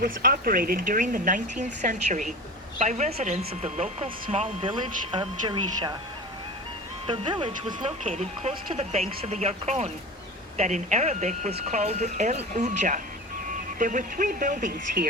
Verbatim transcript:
was operated during the nineteenth century by residents of the local small village of Jarisha. The village was located close to the banks of the Yarkon, that in Arabic was called El Uja. There were three buildings here.